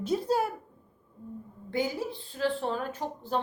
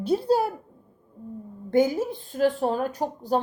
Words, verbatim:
Bir de belli bir süre sonra çok zaman